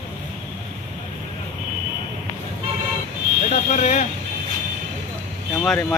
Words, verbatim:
ಬರ್ರಿ